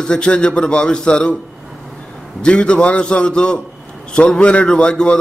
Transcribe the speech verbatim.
శిక్ష అని చెప్పని భావిస్తారు. జీవిత భాగస్వామితో స్వల్పమైనటువంటి వాగ్వివాదం